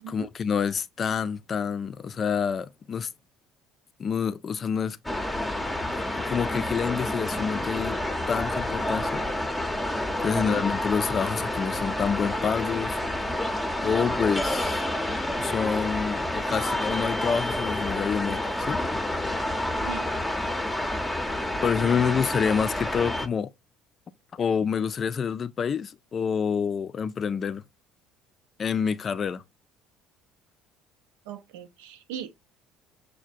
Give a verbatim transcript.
como que no es tan, tan, o sea, no es, no, o sea, no es como que aquí la investigación no tiene tanta importancia, pues generalmente los trabajos aquí no son tan buen pagos, o pues son, o casi o no hay trabajos en la general, ¿sí? Por eso a mí me gustaría más que todo como, o me gustaría salir del país o emprender en mi carrera. Ok. Y